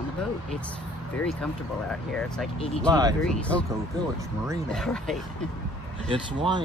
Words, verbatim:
on the boat. It's very comfortable out here. It's like eighty-two Live degrees. From Cocoa Village Marina. Right. It's wine.